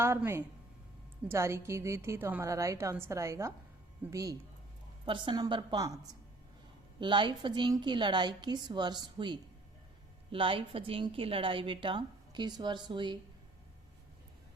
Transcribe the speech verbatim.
में जारी की गई थी, तो हमारा राइट आंसर आएगा बी। प्रश्न नंबर पाँच, लाइफजिंग की लड़ाई किस वर्ष हुई? लाइफजिंग की लड़ाई बेटा किस वर्ष हुई?